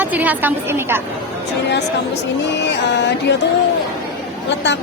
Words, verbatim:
Ciri khas kampus ini, Kak? Ciri khas kampus ini uh, dia tuh letak